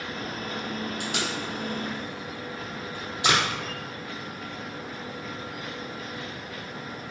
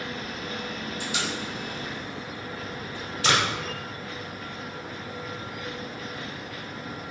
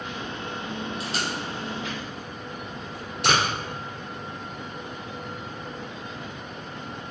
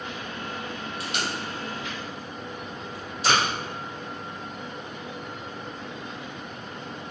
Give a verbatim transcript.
(no speech)